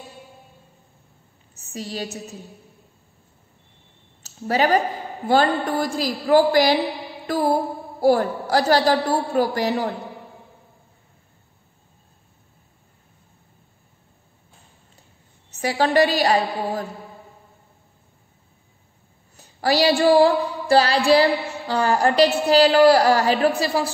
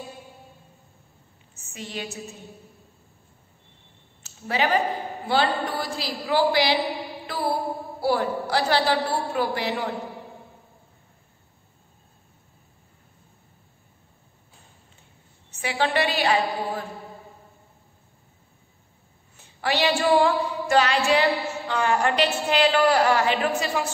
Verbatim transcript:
C H three. બરાબર. One two three propane to all અથવા તો ટુ પ્રોપેનોલ. Secondary alcohol. અહીંયા જુઓ તો આ જે અટેચ થયેલો હાઇડ્રોક્સી ફંક્શન